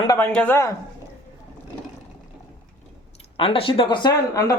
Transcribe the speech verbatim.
আন্ডা ভাঙ্গা যা আন্ডা সিদ্ধ করছেন আন্ডা